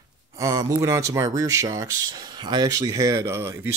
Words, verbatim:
Uh, moving on to my rear shocks, I actually had, uh, if you